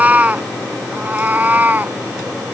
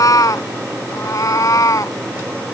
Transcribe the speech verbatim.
(no speech)